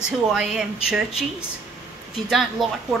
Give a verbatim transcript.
who I am, churchies. If you don't like what